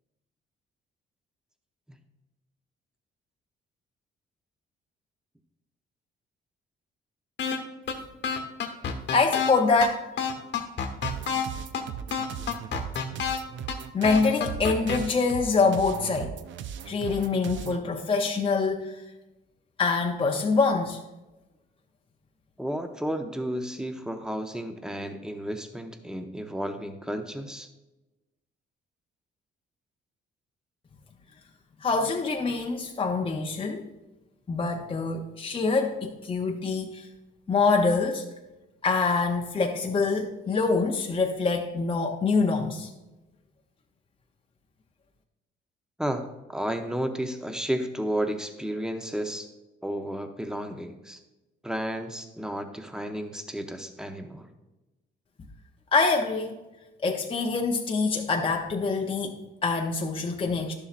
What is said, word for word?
I suppose that mentoring enriches uh, both sides, creating meaningful professional and personal bonds. What role do you see for housing and investment in evolving cultures? Housing remains foundation, but uh, shared equity models and flexible loans reflect no- new norms. Huh, I notice a shift toward experiences over belongings. Brands not defining status anymore. I agree. Experience teach adaptability and social connection.